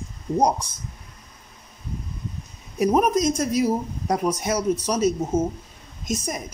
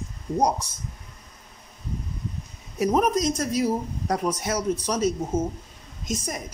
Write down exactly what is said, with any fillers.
works. In one of the interviews that was held with Sunday Igboho, he said,